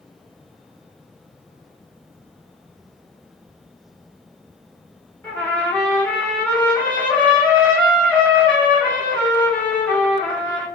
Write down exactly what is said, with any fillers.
(no speech)